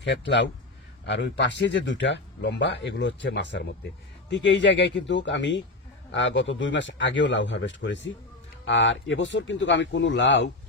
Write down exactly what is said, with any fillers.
খেতলাউ আর ওই পাশে যে দুটা লম্বা এগুলো হচ্ছে মাছার মধ্যে। ঠিক এই জায়গায় কিন্তু আমি গত দুই মাস আগেও লাউ হারভেস্ট করেছি। আর এবছর কিন্তু আমি কোনো লাউ